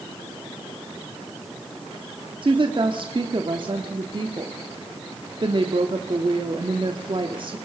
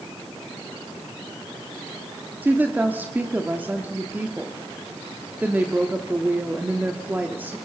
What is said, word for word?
Do that thou speak of us unto the people. Then they broke up the wheel, and in their flight it